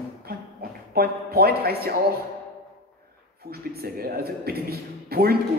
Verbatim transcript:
Point, point heißt ja auch Fußspitze, gell? Also bitte nicht Point